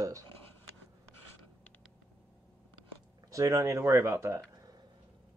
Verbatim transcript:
So you don't need to worry about that.